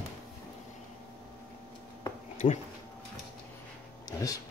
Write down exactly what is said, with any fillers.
Hm. Alles.